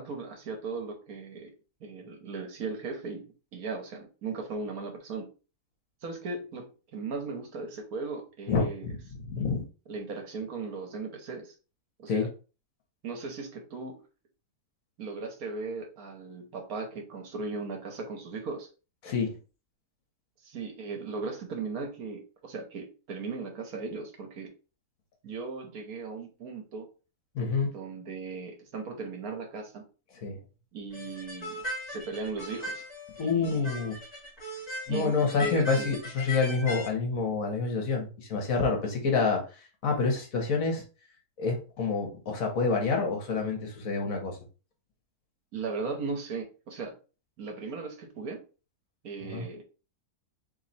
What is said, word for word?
Arthur hacía todo lo que eh, le decía el jefe y, y ya, o sea, nunca fue una mala persona. ¿Sabes qué? Lo que más me gusta de ese juego es la interacción con los N P Cs. O sea, Sí, no sé si es que tú lograste ver al papá que construye una casa con sus hijos. sí. Sí, eh, lograste terminar que, o sea, que terminen la casa ellos, porque yo llegué a un punto Ujú. donde están por terminar la casa Sí. y se pelean los hijos. Y, Uh, no, y no, ¿sabes qué? Me eh, parece que yo llegué al mismo, al mismo, a la misma situación y se me hacía raro. Pensé que era, ah, pero esas situaciones es como, o sea, puede variar o solamente sucede una cosa. la verdad no sé, o sea, la primera vez que jugué, Ajá. eh,